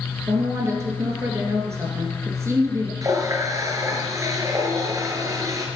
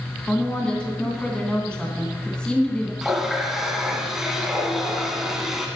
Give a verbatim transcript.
Only one that took no further notice of him. It seemed to be the